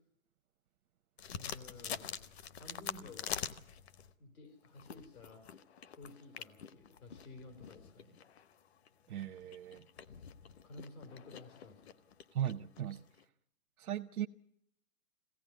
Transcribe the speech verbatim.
半分以上で走ってたらコーヒーかなっていう、週よんとかですかね。へえー。金子さんどれくらい走ったんですか？かなりやってます。最近